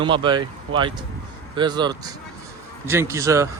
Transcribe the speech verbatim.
Numa Bay White Resort. Dzięki, że